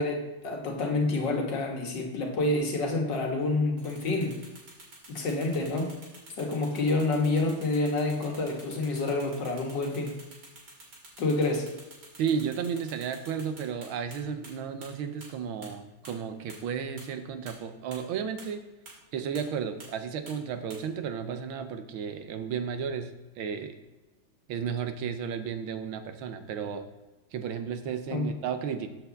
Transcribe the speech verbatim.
de- a- totalmente igual lo que hagan. Y si le apoya y si lo hacen para algún buen fin, excelente, ¿no? O sea, como que yo, no- a mí yo no tendría nada en contra de que usen mis órganos para algún buen fin. ¿Tú qué crees? Sí, yo también estaría de acuerdo, pero a veces no, no sientes como, como que puede ser contraproducente. Obviamente estoy de acuerdo, así sea contraproducente, pero no pasa nada porque un bien mayor es, eh, es mejor que solo el bien de una persona. Pero que por ejemplo estés en estado crítico